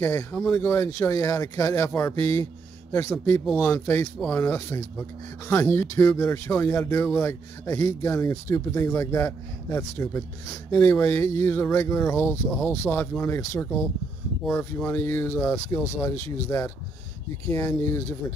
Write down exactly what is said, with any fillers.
Okay, I'm going to go ahead and show you how to cut F R P. There's some people on Facebook, on uh, Facebook, on YouTube that are showing you how to do it with like a heat gun and stupid things like that. That's stupid. Anyway, use a regular hole, a hole saw if you want to make a circle, or if you want to use a skill saw, just use that. You can use different